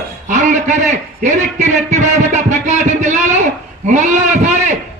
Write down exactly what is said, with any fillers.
అందుకనే ఎనిక్కి నెట్టివేత ప్రకాశం జిల్లాలో మళ్ళొకసారి